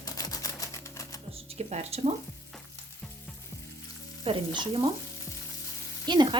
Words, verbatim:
Трошечки перчимо, перемішуємо і нехай